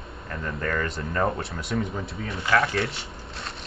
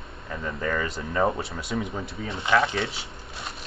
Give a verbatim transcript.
And then there's a note, which I'm assuming is going to be in the package.